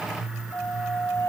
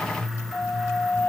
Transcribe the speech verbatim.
(no speech)